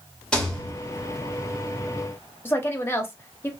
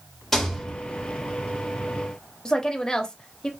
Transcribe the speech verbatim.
Just like anyone else, he